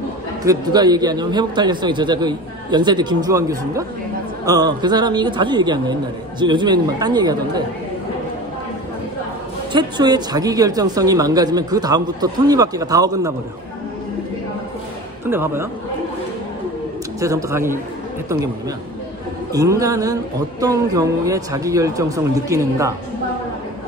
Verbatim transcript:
그 누가 얘기하냐면 회복 탄력성의 저자 그 연세대 김주환 교수인가? 어, 그 사람이 이거 자주 얘기한 거야 옛날에. 요즘에는 막 딴 얘기하던데. 최초의 자기결정성이 망가지면 그 다음부터 톱니바퀴가 다 어긋나 버려. 근데 봐봐요. 제가 전부터 강의했던 게 뭐냐면 인간은 어떤 경우에 자기결정성을 느끼는가